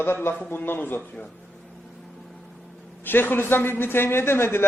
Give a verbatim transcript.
kadar lafı bundan uzatıyor. Şeyhülislam İbn Teymiye demediler